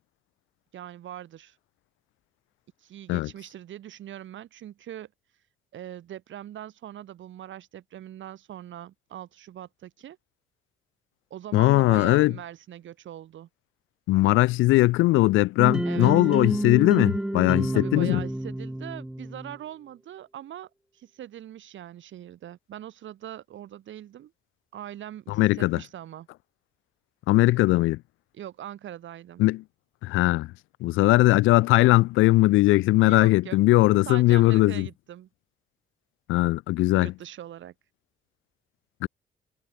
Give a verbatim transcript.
Yani vardır. ikiyi Evet. geçmiştir diye düşünüyorum ben. Çünkü e, depremden sonra da bu Maraş depreminden sonra altı Şubat'taki o zaman da Aa, bayağı bir evet. Mersin'e göç oldu. Maraş size yakın da o deprem ne Evet. oldu? O hissedildi mi? Bayağı Tabii hissettiniz mi? bayağı hissedildi. Bir zarar olmadı ama hissedilmiş yani şehirde. Ben o sırada orada değildim. Ailem Amerika'da. hissetmişti ama. Amerika'da mıydı? Yok, Ankara'daydım. Me- Ha. Bu sefer de acaba Tayland'dayım mı diyeceksin, merak Yok yok. ettim. Bir oradasın, Sadece bir Amerika'ya buradasın. gittim Ha, güzel. yurt dışı olarak.